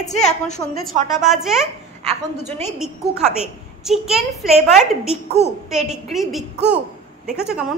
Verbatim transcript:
এখন সন্ধ্যে ছটা বাজে, এখন দুজনেই বিক্কু খাবে, চিকেন ফ্লেভার্ড বিক্কু, পেডিগ্রি বিক্কু। দেখেছো কেমন